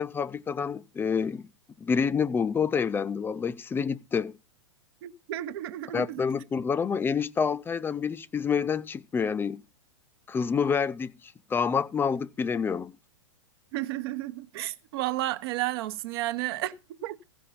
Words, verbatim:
fabrikadan e, birini buldu. O da evlendi vallahi. İkisi de gitti. Hayatlarını kurdular ama enişte altı aydan beri hiç bizim evden çıkmıyor yani. Kız mı verdik, damat mı aldık bilemiyorum. Valla helal olsun yani.